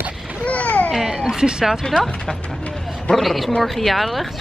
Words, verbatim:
En het is zaterdag. Polly is morgen jarig.